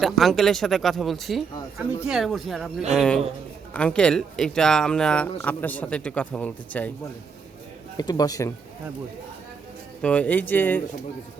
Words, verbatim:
আঙ্কেলের সাথে কথা বলছি। আমি চেয়ারে বসি আর আপনি আঙ্কেল এটা আমরা আপনার সাথে একটু কথা বলতে চাই, একটু বসেন। হ্যাঁ বল। তো এই যে